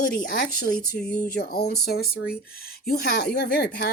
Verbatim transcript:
ability actually to use your own sorcery. You have you are very powerful.